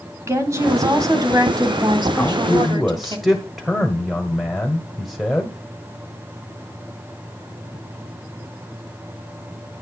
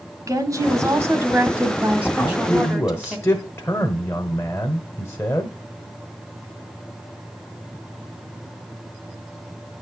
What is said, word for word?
Genji was also directed by special order to I'll give you a stiff term, young man, he said.